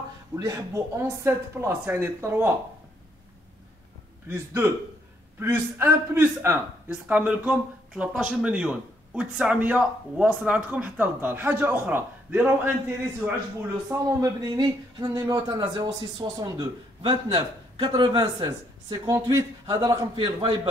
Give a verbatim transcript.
واللي يحبوا اون سبعة بلاص يعني ثلاثة بلس اثنين بلس واحد بلس واحد يسقام لكم ثلاثطاش مليون وتسعمية واصل عندكم حتى للدار. حاجه اخرى اللي راهو انتريسي وعجبوا لو صالون مبنيني، حنا النيميرو تاعنا صفر ستة اثنين اثنين اثنين تسعة ثمانية ستة ستة ثمانية ثمانية ثمانية ثمانية ثمانية ثمانية، هذا رقم فيه الفايبر